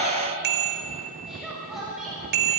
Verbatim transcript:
(no speech)